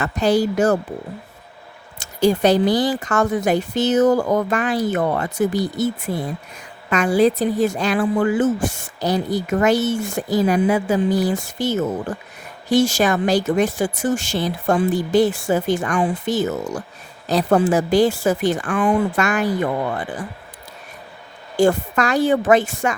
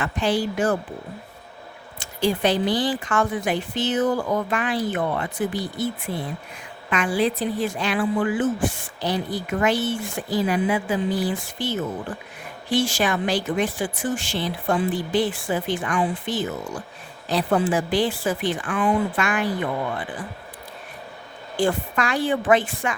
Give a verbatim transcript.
pay double. If a man causes a field or vineyard to be eaten by letting his animal loose, and it graze in another man's field, he shall make restitution from the best of his own field, and from the best of his own vineyard. If fire breaks out